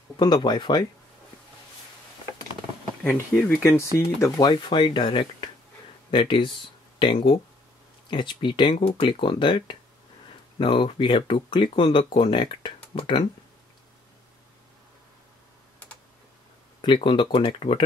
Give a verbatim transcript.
Open the Wi-Fi, and here we can see the Wi-Fi Direct, that is Tango, H P Tango. Click on that. Now we have to click on the connect button. Click on the connect button.